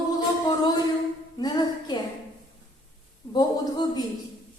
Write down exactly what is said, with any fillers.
Було порою нелегке, бо у двобій